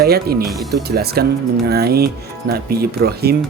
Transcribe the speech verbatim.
Ayat ini itu jelaskan mengenai Nabi Ibrahim